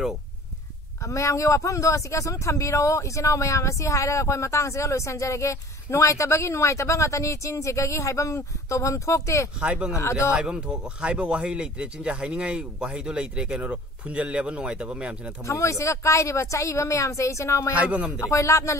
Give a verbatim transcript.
ma'am की वफम दो असम थम्बीरो इचना मैम अखोई मतंग से लोई संजरगे नुआइतबगी नुआइतब ngатani चिन सेगगी हाइबम तोबम थोकते हाइबम ngamle हाइबम थोक हाइब वाहै लेत्रे चिनजा हाइनिङै वाहै दो लेत्रे केनो फुंजल लेब नुआइतब मैम से थमोइ सेगा काइरिबा चाइबा मैम से इचना मैम अखोई लापना